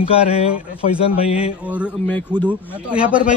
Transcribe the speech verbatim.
ओमकार है, फैजान भाई है और मैं खुद हूँ। तो यहाँ पर भाई